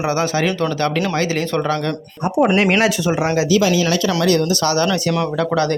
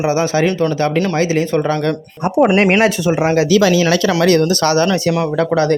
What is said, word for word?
தான் சரின்னு தோணுது அப்படின்னு மைதிலியும் சொல்கிறாங்க. அப்போ உடனே மீனாட்சி சொல்கிறாங்க, தீபா நீ நினைக்கிற மாதிரி இது வந்து சாதாரண விஷயமா விடக்கூடாது.